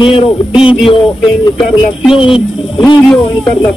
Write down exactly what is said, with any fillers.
Video encarnación, video encarnación.